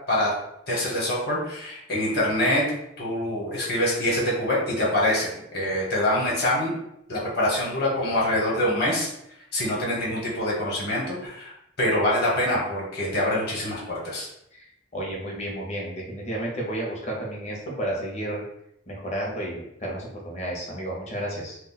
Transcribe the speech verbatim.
para test de software. En internet tú escribes I S T Q B y te aparece. Eh, te da un examen. La preparación dura como alrededor de un mes si no tienes ningún tipo de conocimiento, pero vale la pena porque te abre muchísimas puertas. Oye, muy bien, muy bien. Definitivamente voy a buscar también esto para seguir mejorando y dar más oportunidades. Amigo, muchas gracias.